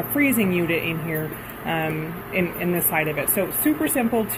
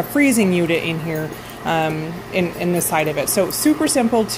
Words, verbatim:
freezing unit in here um, in, in this side of it. So super simple